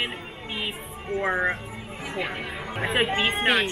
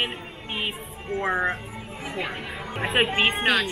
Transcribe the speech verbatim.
beef or pork. I feel like beef, not